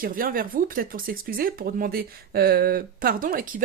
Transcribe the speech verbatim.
qui revient vers vous, peut-être pour s'excuser, pour demander euh, pardon, et qui va